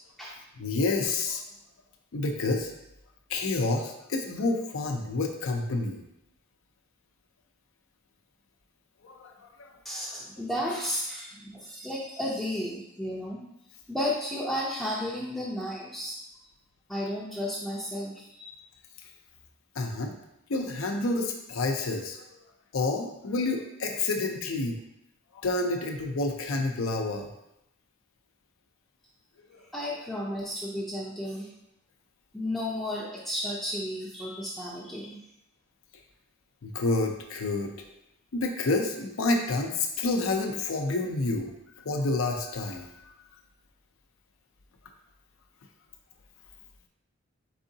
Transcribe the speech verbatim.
Yes, because chaos is more fun with company. That's like a deal, you know. But you are handling the knives. I don't trust myself. And you'll handle the spices. Or will you accidentally turn it into volcanic lava? I promise to be gentle. No more extra chili for personality. Good, good. Because my tongue still hasn't forgiven you for the last time.